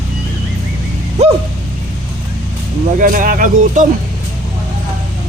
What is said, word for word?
Woo! Umaga nakakagutom.